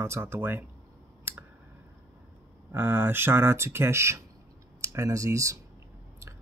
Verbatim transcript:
It's out the way. Uh, shout out to Kesh and Aziz.